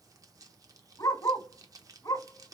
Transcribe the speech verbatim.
(no speech)